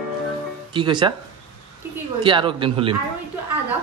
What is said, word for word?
কি কৈছা কি কি আৰু একদিন খুলিম আৰু এইটো আধা